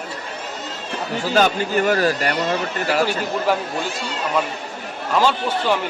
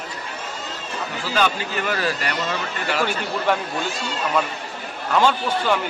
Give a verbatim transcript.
আপনি কি এবার ডায়মন্ড হারবার থেকে ইতিপূর্বে আমি বলেছি আমার আমার প্রশ্ন আমি